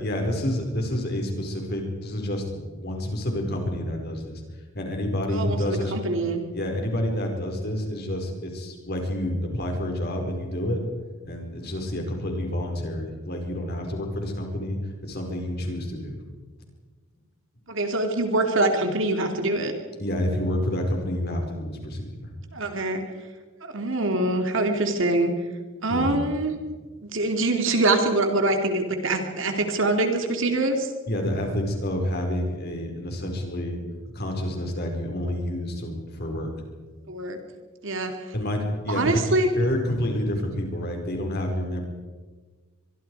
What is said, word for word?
Yeah, this is this is a specific. This is just one specific company that does this, and anybody Oh, who most of does the it, company. yeah, anybody that does this is just it's like you apply for a job and you do it, and it's just yeah completely voluntary. Like you don't have to work for this company. It's something you choose to do. Okay, so if you work for that company, you have to do it. Yeah, if you work for that company, you have to do this procedure. Okay. Oh, how interesting. Yeah. Um, do, do you, so you asked me what, what do I think is like the eth- ethics surrounding this procedure is? Yeah, the ethics of having a an essentially consciousness that you only use to for work. Work. Yeah. And mind, yeah, 'cause Honestly, they're completely different people, right? They don't have your mem-